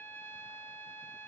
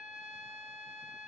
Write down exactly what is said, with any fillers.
(no speech)